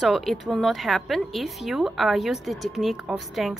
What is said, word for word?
So it will not happen if you uh, use the technique of staying